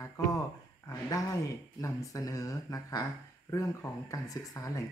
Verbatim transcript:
ก็ได้นำเสนอนะคะเรื่องของการศึกษาแหล่ง